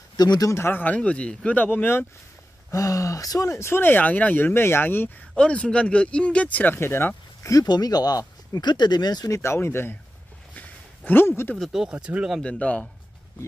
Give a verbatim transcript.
드문드문 달아가는 거지. 그러다 보면 아, 순, 순의 양이랑 열매의 양이 어느 순간 그 임계치라 해야 되나? 그 범위가 와. 그때 되면 순이 다운이 돼. 그럼 그때부터 또 같이 흘러가면 된다.